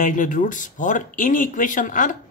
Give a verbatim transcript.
Eigenvalues roots for any equation are